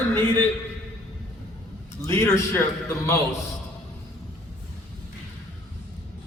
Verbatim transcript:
needed leadership the most,